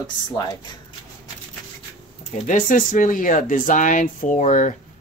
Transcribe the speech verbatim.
looks like. Okay, this is really uh, designed for